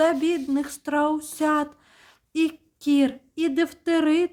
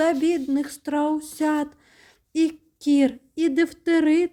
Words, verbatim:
та бідних страусят, і кір, і дифтерит,